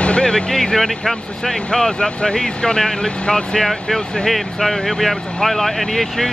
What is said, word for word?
a bit of a geezer when it comes to setting cars up, so he's gone out and looked at cars to see how it feels to him, so he'll be able to highlight any issues.